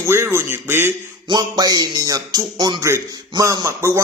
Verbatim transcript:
ìwé ìròyìn pé wọ́n pa ènìyàn two hundred máa mọ̀ pé